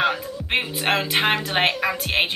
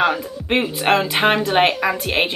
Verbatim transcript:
and Boots own Time Delay Anti-Aging